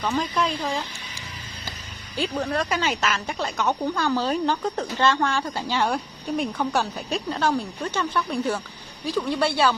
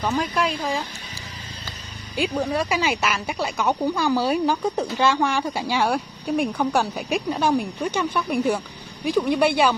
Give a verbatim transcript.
Có mấy cây thôi á. Ít bữa nữa cái này tàn chắc lại có cúm hoa mới. Nó cứ tự ra hoa thôi cả nhà ơi. Chứ mình không cần phải kích nữa đâu. Mình cứ chăm sóc bình thường. Ví dụ như bây giờ